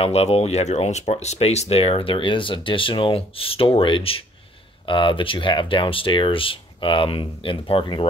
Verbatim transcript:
level. You have your own sp space there. There is additional storage uh, that you have downstairs um, in the parking garage.